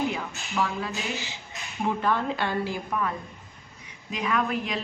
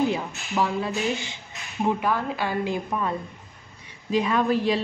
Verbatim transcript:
India, Bangladesh, Bhutan and Nepal. They have a yellow